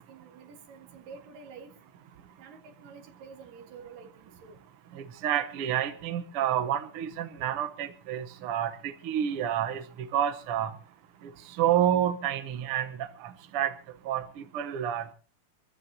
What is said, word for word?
in medicines, in day-to-day life, nanotechnology plays a major role, I think so. Exactly. I think uh, one reason nanotech is uh, tricky uh, is because uh, it's so tiny and abstract for people uh,